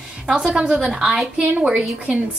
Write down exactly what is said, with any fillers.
It also comes with an eye pin where you can